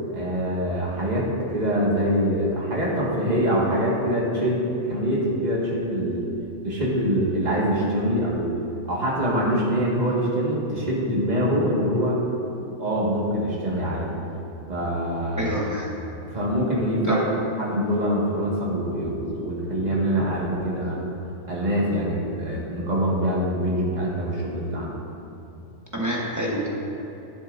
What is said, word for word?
آه، حاجات كده زي حاجات ترفيهية أو حاجات كده تشد كرييتيف كده تشد ال... تشد ال- اللي عايز يشتريه، أو أو حتى لو ما عندوش نية إن هو يشتري، تشد دماغه إن هو اه ممكن يشتري عادي. ف ايوه. فممكن نجيب طب طيب حد بلوجر انفلونسر ونخليه يعمل لنا اعلان كده، اعلانات يعني، آه، نكبر بيها البيج بتاعتنا والشغل بتاعنا. تمام، حلو.